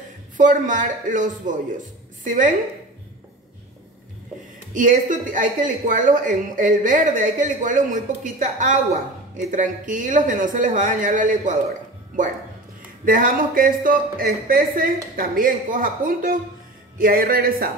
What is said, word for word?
formar los bollos. ¿Sí ven? Y esto hay que licuarlo en el verde, hay que licuarlo en muy poquita agua. Y tranquilos que no se les va a dañar la licuadora. Bueno, dejamos que esto espese, también coja punto y ahí regresamos.